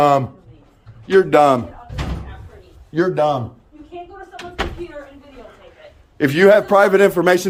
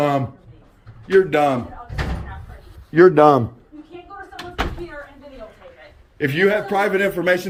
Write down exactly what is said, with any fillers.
Um, you're dumb. You're dumb. You can't go to someone's computer and videotape it. If you have private information